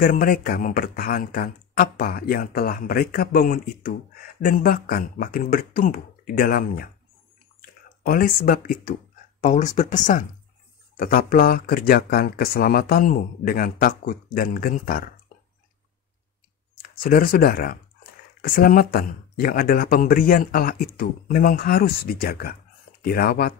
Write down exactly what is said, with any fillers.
agar mereka mempertahankan apa yang telah mereka bangun itu dan bahkan makin bertumbuh di dalamnya. Oleh sebab itu, Paulus berpesan, tetaplah kerjakan keselamatanmu dengan takut dan gentar. Saudara-saudara, keselamatan yang adalah pemberian Allah itu memang harus dijaga, dirawat,